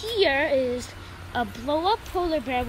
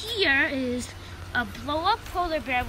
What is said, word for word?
Here is a blow-up polar bear.